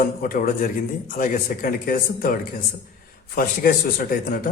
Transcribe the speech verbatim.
ఒకటి ఇవ్వడం జరిగింది. అలాగే second case, third case. First case చూసినట్టయితేనట